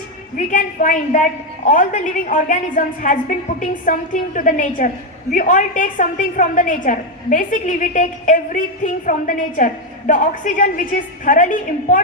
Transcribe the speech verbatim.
we can find that all the living organisms has been putting something to the nature. We all take something from the nature. Basically, we take everything from the nature. The oxygen, which is thoroughly important